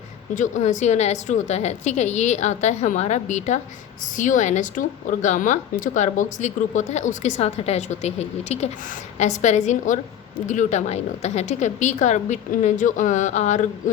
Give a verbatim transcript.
जो सी O N H two होता है, ठीक है, ये आता है हमारा बीटा सी ओ एन एच टू और गामा जो कार्बोक्सिलिक ग्रुप होता है उसके साथ अटैच होते हैं ये, ठीक है। एस्पेरेजिन और ग्लूटामाइन होता है, ठीक है। बी कार्ब जो आर